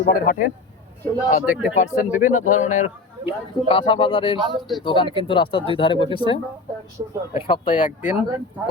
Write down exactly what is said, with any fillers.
বাড়ির হাটে আর দেখতে পাচ্ছেন বিভিন্ন ধরনের কাঁচা বাজারের দোকান কিন্তু রাস্তার দুই ধারে বসেছে সপ্তাহে একদিন।